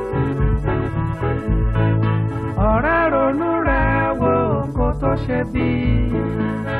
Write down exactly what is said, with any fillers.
ọ̀rẹ́ ronú rẹ̀ wò kó tó ṣe bí.